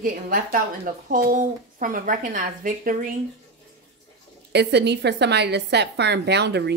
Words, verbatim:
getting left out in the cold from a recognized victory. It's a need for somebody to set firm boundaries.